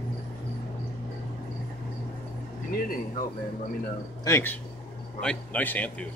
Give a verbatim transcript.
If you need any help, man, let me know. Thanks. Nice, nice Anthus.